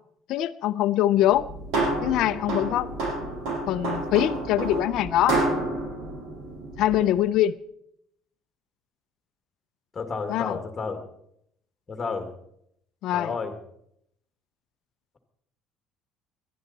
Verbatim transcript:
Thứ nhất, ông không chôn vốn. Thứ hai, ông vẫn có phần phí cho cái việc bán hàng đó. Hai bên đều win-win. Từ từ, từ từ, từ từ. Từ từ. Rồi. Rồi.